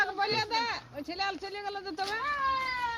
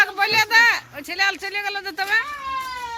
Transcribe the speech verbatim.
বলে দা ছেলে চলে গেল যে তবে